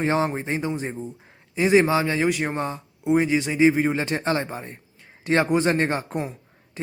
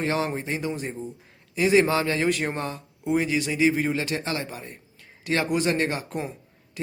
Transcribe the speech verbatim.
ရောင်းငွေသိန်းသုံးဆယ်ကိုအင်းစိတ်မဟာမြန်ရုပ်ရှင်မှာဦးဝင်းကြီးစိန်တေးဗီဒီယိုလက်ထက်အပ်လိုက်ပါတယ်၁၉၀နှစ်ကခွန်